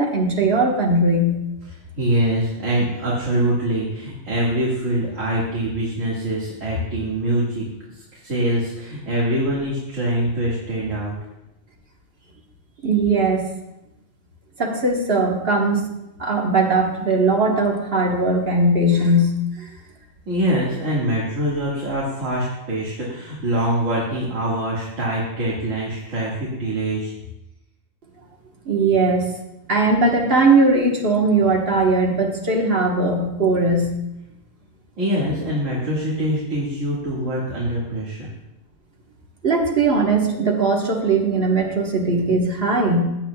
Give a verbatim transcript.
enjoy all country. Yes, and absolutely every field I T, businesses, acting, music, sales, everyone is trying to stand out. Yes, success uh, comes uh, but after a lot of hard work and patience. Yes, and metro jobs are fast paced, long working hours, tight deadlines, traffic delays. Yes, and by the time you reach home, you are tired but still have a chorus. Yes, and metro cities teach you to work under pressure. Let's be honest, the cost of living in a metro city is high.